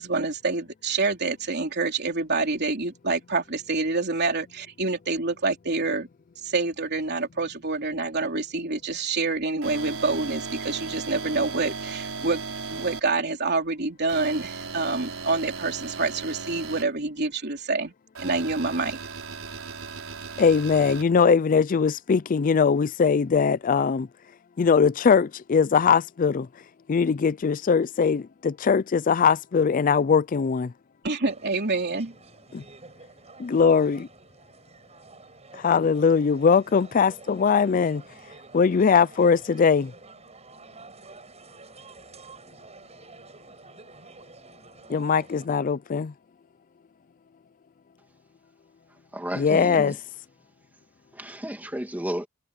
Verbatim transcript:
just want to say that, share that to encourage everybody that you, like Prophetess said, it doesn't matter even if they look like they're saved or they're not approachable or they're not going to receive it. Just share it anyway with boldness, because you just never know what what what God has already done um, on that person's heart to receive whatever He gives you to say. And I yield my mic. Amen. You know, even as you were speaking, you know, we say that, um, you know, the church is a hospital. You need to get your church, say the church is a hospital and I work in one. Amen. Glory. Hallelujah. Welcome, Pastor Wyman. What do you have for us today? Your mic is not open. All right. Yes. Praise the Lord.